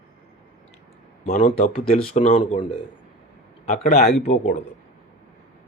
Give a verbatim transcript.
మనం తప్పు తెలుసుకున్నాం అనుకోండి, అక్కడ ఆగిపోకూడదు.